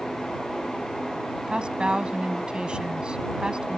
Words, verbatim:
Past vows and invitations. Past